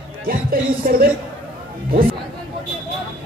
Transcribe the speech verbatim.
একটা ইউজ করবেন